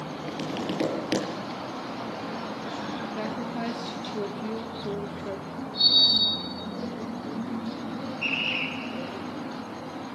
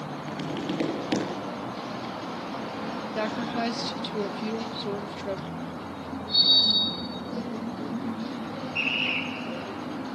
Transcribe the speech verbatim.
Sacrificed to a few sort of questions.